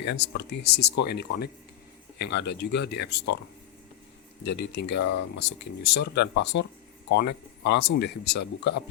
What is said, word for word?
seperti Cisco AnyConnect yang ada juga di App Store. Jadi tinggal masukin user dan password, connect, langsung deh bisa buka aplikasi.